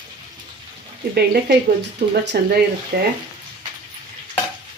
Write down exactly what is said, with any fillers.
ಈ ಬೆಂಡೆಕಾಯಿ ಗೊಜ್ಜು ತುಂಬ ಚೆಂದ ಇರುತ್ತೆ.